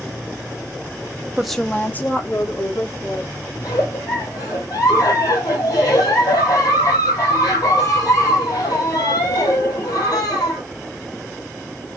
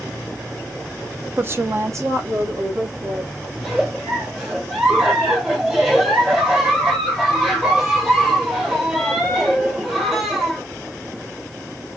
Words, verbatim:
But Sir Lancelot rode over foot.